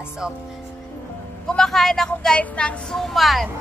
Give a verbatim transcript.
So, kumakain ako guys ng suman.